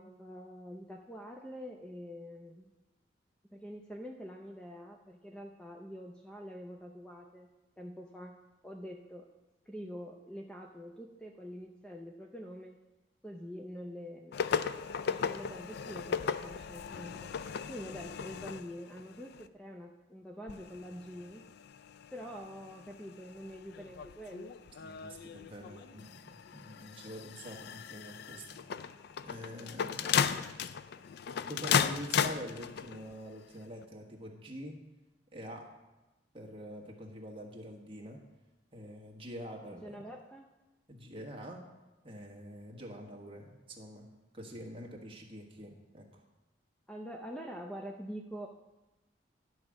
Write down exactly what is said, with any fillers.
uh, di tatuarle, ehm, perché inizialmente la mia idea, perché in realtà io già le avevo tatuate tempo fa, ho detto scrivo, le tatuo tutte con l'iniziale del proprio nome, così non le, non le perde più perché conosce. Quindi adesso le bambine hanno tutte e tre una, un tatuaggio con la G, però ho capito che non mi aiuta neanche quello. Ah, uh, le, le fammi? Ce l'ho pensato anche questo. Tutto l'iniziale l'ultima, l'ultima lettera tipo G e A per, per quanto riguarda Geraldina, eh, G e A per Genoveffa? G e A, eh, Giovanna pure, insomma, così almeno capisci chi è chi, ecco. Allora, allora guarda, ti dico